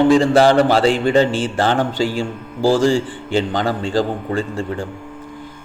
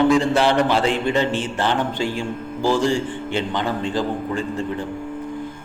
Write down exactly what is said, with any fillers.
இருந்தாலும் அதைவிட நீ தானம் செய்யும் போது என் மனம் மிகவும் குளிர்ந்துவிடும்.